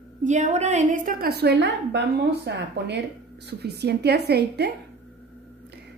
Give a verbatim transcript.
Y ahora en esta cazuela vamos a poner suficiente aceite.